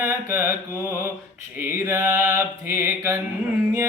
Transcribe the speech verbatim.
క్షీరాబ్ధి కన్య